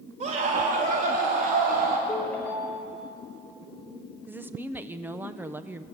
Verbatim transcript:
Does this mean that you no longer love your